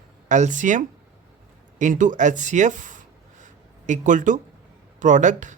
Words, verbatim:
L C M into H C F equal to product